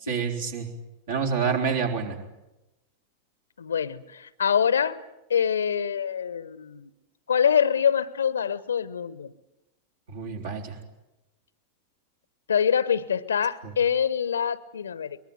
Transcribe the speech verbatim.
Sí, sí, sí. Tenemos a dar media buena. Bueno, ahora, eh, ¿cuál es el río más caudaloso del mundo? Uy, vaya. Te doy una pista, está Sí. en Latinoamérica.